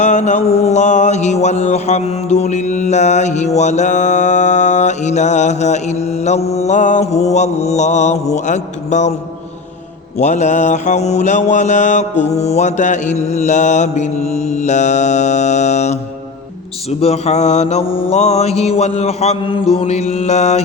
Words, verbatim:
Subhanallahi walhamdulillahi wa la ilaha illallah wallahu akbar wa la hawla wa la quwwata illa billah. Subhanallahi walhamdulillahi